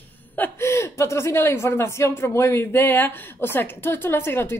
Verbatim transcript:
Patrocina la información, promueve ideas, o sea, todo esto lo hace gratuito.